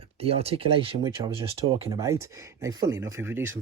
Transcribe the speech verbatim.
the articulation which I was just talking about. Now, funnily enough, if we do some